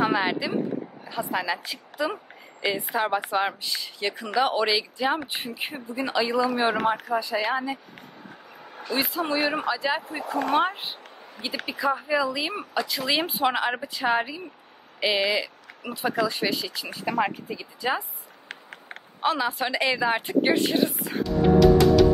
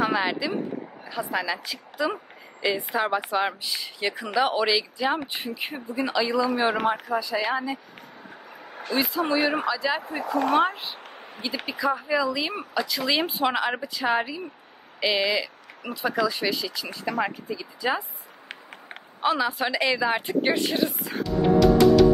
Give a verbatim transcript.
verdim. Hastaneden çıktım. Starbucks varmış yakında. Oraya gideceğim. Çünkü bugün ayılamıyorum arkadaşlar. Yani uyusam uyurum. Acayip uykum var. Gidip bir kahve alayım. Açılayım. Sonra araba çağırayım. E, mutfak alışverişi için işte markete gideceğiz. Ondan sonra da evde artık görüşürüz.